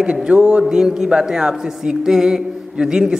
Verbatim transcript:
कि जो दीन की बातें आपसे सीखते हैं, जो दीन की